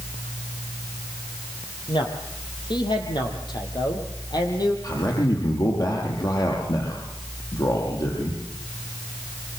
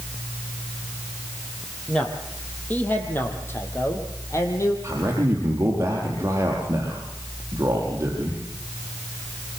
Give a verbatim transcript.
No, he had known Tycho and knew... I reckon you can go back and dry off now, drawled Dippy.